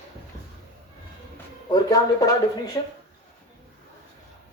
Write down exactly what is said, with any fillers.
और क्या हमने पढ़ा डेफिनेशन?